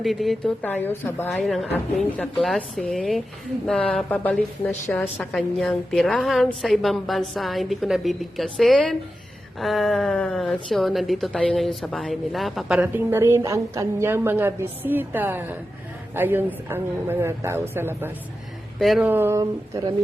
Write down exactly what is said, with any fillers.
Dito tayo sa bahay ng aking kaklase na pabalik na siya sa kanyang tirahan sa ibang bansa. Hindi ko nabibigkasin. Uh, so, nandito tayo ngayon sa bahay nila. Paparating na rin ang kanyang mga bisita. Ayun ang mga tao sa labas. Pero, karami